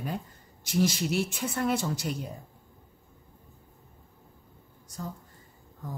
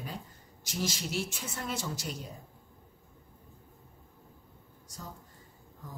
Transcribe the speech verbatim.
때문에 진실이 최상의 정책이에요. 그래서